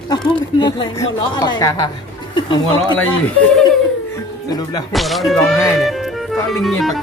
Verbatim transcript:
เอาเป็นอะไรหัวเราะอะไรปากกาหัวเราะอะไรอยู่สรุปแล้วหัวเราะที่ร้องไห้เนี่ยก็ลิงเงียบปาก